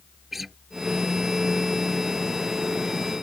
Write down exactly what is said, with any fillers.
(no speech)